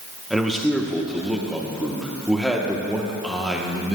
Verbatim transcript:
and it was fearful to look on the brute, who had but one eye in the